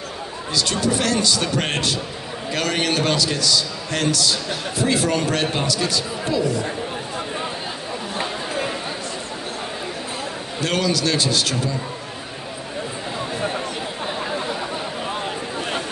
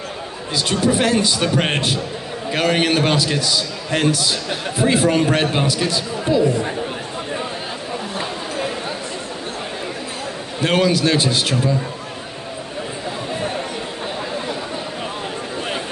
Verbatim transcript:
is to prevent the bread going in the baskets, hence free from bread basket ball. No one's noticed, Chopper.